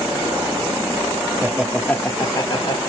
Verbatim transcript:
(no speech)